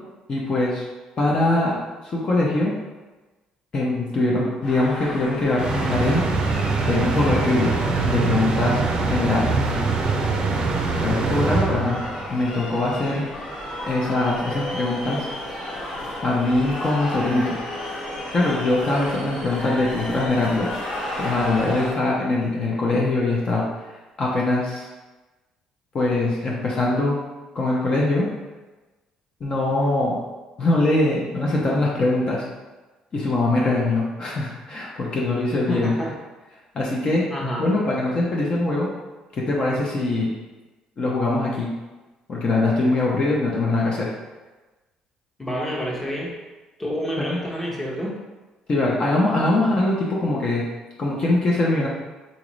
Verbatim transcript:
Y pues para su colegio em, tuvieron, digamos que tuvieron que dar como tarea hacer un correctivo de preguntas generales. Pero no pude dar, ¿verdad? Me tocó hacer esas, esas preguntas a mí como solito. Claro, yo estaba haciendo preguntas de cultura general, ¿no? Pero él está en el, en el colegio y está apenas pues empezando con el colegio, no, no le, no le aceptaron las preguntas y su mamá me regañó porque no lo hice bien. Así que, Ajá. bueno, para que no se desperdicie el juego, ¿qué te parece si lo jugamos aquí? Porque la verdad estoy muy aburrido y no tengo nada que hacer. Vale, me parece bien. Tú me Bueno, preguntas a mí, ¿cierto? sí, vale, hagamos, hagamos algo tipo como que, como quién quiere ser millonario.